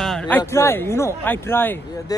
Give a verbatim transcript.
I try, you know, I try.